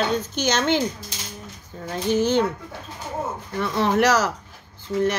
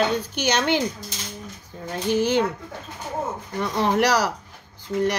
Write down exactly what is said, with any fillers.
Rezeki, amin. Bismillahirrahmanirrahim. Oh, oh lah. Bismillah.